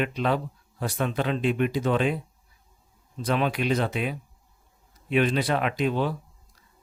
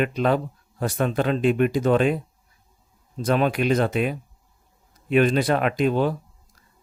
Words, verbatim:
थेट लाभ हस्तांतरण डी बी टीद्वारे जमा केले जाते. योजनेच्या अटी व